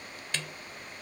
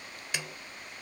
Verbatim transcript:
(no speech)